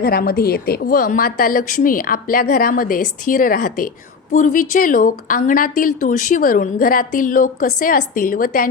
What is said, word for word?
घरामध्ये येते व माता लक्ष्मी आपल्या घरामध्ये स्थिर राहते. पूर्वीचे लोक अंगणातील तुळशीवरून घरातील लोक कसे असतील व त्यांच्या